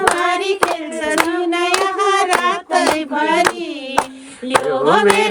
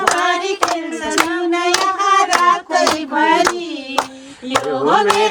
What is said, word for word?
हमारी कृष्ण सुनया रात भरी यो मेरे